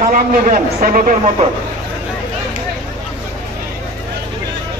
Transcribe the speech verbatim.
সালাম নেবেন সেলুটের মতো।